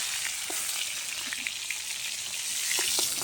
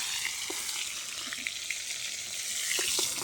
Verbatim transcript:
(no speech)